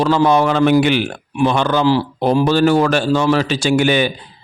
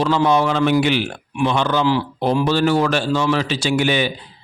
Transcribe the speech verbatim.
പൂർണ്ണമാകണമെങ്കിൽ മുഹറം ഒമ്പതിനു കൂടെ നോമനുഷ്ഠിച്ചെങ്കിലേ